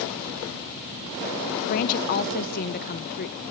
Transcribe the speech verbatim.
Branches also soon become fruitful.